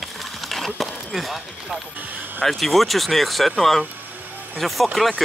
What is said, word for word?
Hij heeft die woordjes neergezet, maar die zijn fucking lekker.